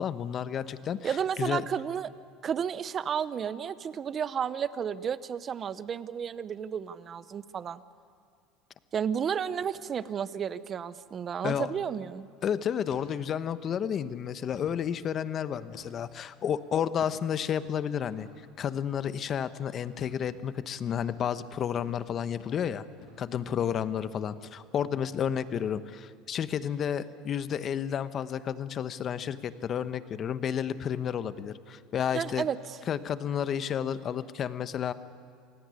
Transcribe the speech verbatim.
Lan bunlar gerçekten Ya da mesela güzel. kadını kadını işe almıyor. Niye? Çünkü bu diyor hamile kalır diyor, çalışamaz diyor. Benim bunun yerine birini bulmam lazım falan. Yani bunları önlemek için yapılması gerekiyor aslında. Anlatabiliyor E, muyum? Evet evet, orada güzel noktalara değindim. Mesela öyle işverenler var mesela. O, orada aslında şey yapılabilir, hani kadınları iş hayatına entegre etmek açısından hani bazı programlar falan yapılıyor ya. Kadın programları falan. Orada mesela örnek veriyorum. Şirketinde yüzde elliden fazla kadın çalıştıran şirketlere örnek veriyorum. Belirli primler olabilir. Veya Heh, işte evet. ka- kadınları işe alır, alırken mesela